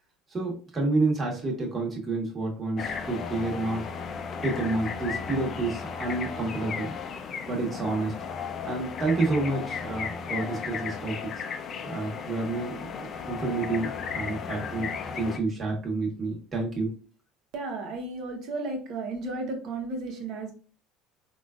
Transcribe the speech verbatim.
So convenience accelerates a consequence what once took year not take a month. The speed up is uncomfortable, but it's honest. And thank you so much uh, for discussing these topics. Uh, really informative and factual things you shared to with me. Thank you. Yeah, I also like uh, enjoy the conversation as